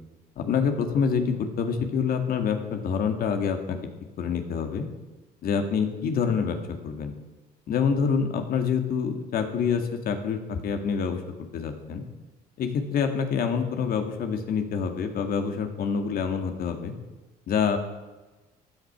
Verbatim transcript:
আপনাকে প্রথম এ যেটি করতে হবে সেটি হলো আপনার ব্যবসার ধরনটা আগে আপনাকে ঠিক করে নিতে হবে। যে আপনি কি ধরনের ব্যবসা করবেন। যেমন ধরুন আপনার যেহেতু চাকরি আছে, চাকরির ফাঁকে আপনি ব্যবসা করতে চাচ্ছেন। এক্ষেত্রে আপনাকে এমন কোনো ব্যবসা বেছে নিতে হবে বা ব্যবসার পণ্যগুলো এমন হতে হবে যা